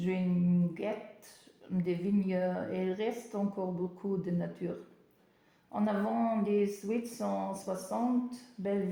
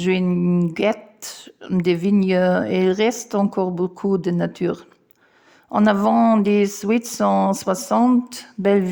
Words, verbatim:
J'ai une guette, des vignes et il reste encore beaucoup de nature. En avant des huit cent soixante, belle